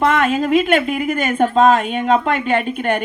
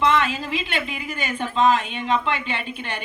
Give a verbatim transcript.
அப்பா எங்கள் வீட்டில் இப்படி இருக்குது ஏசப்பா, எங்கள் அப்பா இப்படி அடிக்கிறாரு.